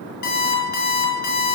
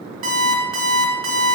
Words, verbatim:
(no speech)